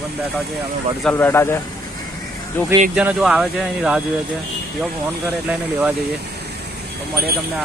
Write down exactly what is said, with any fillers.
પણ બેઠા છે, અમે વડસલ બેઠા છે. જો કે એક જણ જો આવે છે એની રાહ જોઈએ છે, જો ફોન કરે એટલે એને લેવા જઈએ. તો મળીએ તમને.